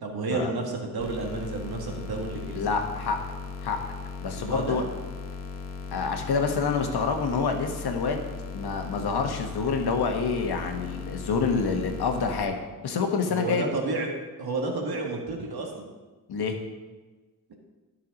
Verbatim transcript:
طب وهي المنافسه في الدوري الالماني زي المنافسه في الدوري الانجليزي؟ لا، حق حق بس برضه آه عشان كده بس اللي انا مستغربه ان هو لسه الواد ما ما ظهرش الظهور اللي هو ايه يعني الظهور الافضل حاجه، بس ممكن السنه الجايه. هو ده طبيعي، هو ده طبيعي ومنطقي اصلا. ليه؟